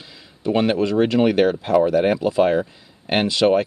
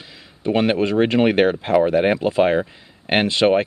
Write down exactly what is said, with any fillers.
the one that was originally there to power that amplifier. And so I